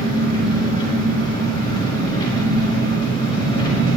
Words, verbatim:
(no speech)